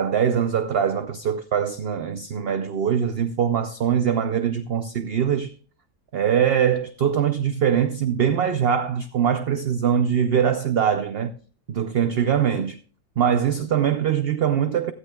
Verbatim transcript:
há dez anos atrás, uma pessoa que faz ensino, ensino médio hoje, as informações e a maneira de consegui-las é totalmente diferentes e bem mais rápidos, com mais precisão de veracidade, né, do que antigamente. Mas isso também prejudica muito a